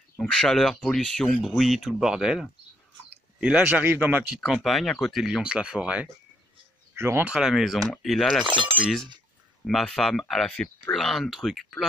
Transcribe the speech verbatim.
Donc chaleur, pollution, bruit, tout le bordel. Et là, j'arrive dans ma petite campagne, à côté de Lyons-la-Forêt. Je rentre à la maison et là, la surprise, ma femme, elle a fait plein de trucs, plein